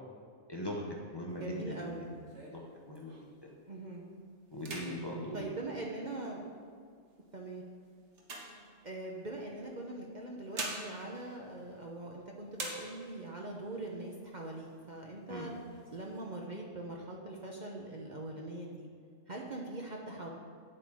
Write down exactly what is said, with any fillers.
اللغة كانت مهمة جدًا، جميل أوي. جدًا، اللغة كانت مهمة جدًا، اهم. ودي طيب برضه بما إننا تمام. آآ بما إننا كنا بنتكلم دلوقتي على آآ أو أنت كنت بتقول لي على دور الناس حواليك، فأنت إمم. لمّا مرّيت بمرحلة الفشل الأولانية دي، هل كان في حد حو